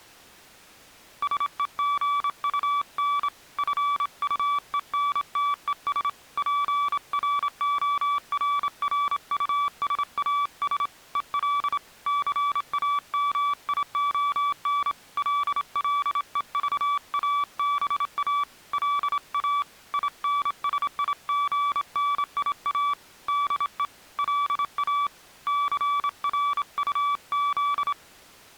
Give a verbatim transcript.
(no speech)